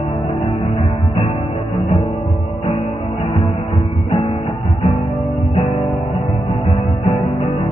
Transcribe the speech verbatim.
(no speech)